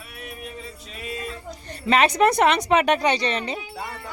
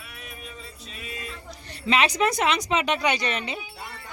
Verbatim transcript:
Maximum songs పాడడానికి try చేయండి.